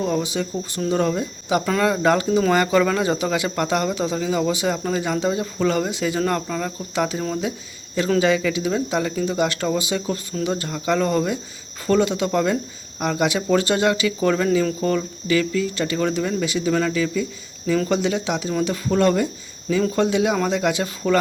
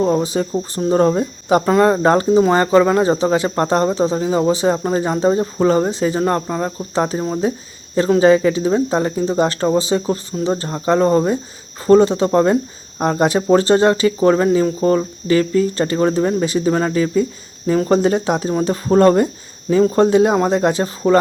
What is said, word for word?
অবশ্যই খুব সুন্দর হবে। তো আপনারা ডাল কিন্তু ময়া করবে না, যত গাছে পাতা হবে তত কিন্তু অবশ্যই আপনাদের জানতে হবে যে ফুল হবে, সেই জন্য আপনারা খুব তাড়াতাড়ির মধ্যে এরকম জায়গায় কেটে দেবেন, তাহলে কিন্তু গাছটা অবশ্যই খুব সুন্দর ঝাঁকালো হবে, ফুলও তত পাবেন। আর গাছের পরিচর্যা ঠিক করবেন, নিমখোল ডিএপি চাটি করে দেবেন, বেশি দেবেন না ডিএপি। নিমখোল দিলে তাড়াতাড়ির মধ্যে ফুল হবে, নিমখোল দিলে আমাদের গাছে ফুল